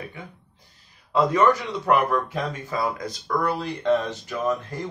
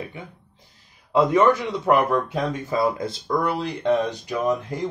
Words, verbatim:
Uh, the origin of the proverb can be found as early as John Haywood